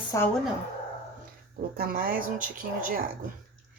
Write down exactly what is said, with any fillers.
sal ou não. Vou colocar mais um tiquinho de água.